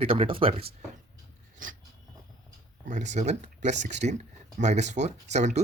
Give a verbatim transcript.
determinant of matrix. Minus seven plus sixteen minus four, seven to